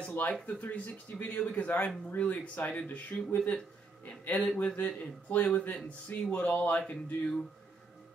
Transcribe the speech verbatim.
like the three sixty video because I'm really excited to shoot with it and edit with it and play with it and see what all I can do